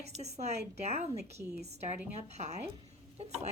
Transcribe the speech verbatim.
Next, to slide down the keys, starting up high and slide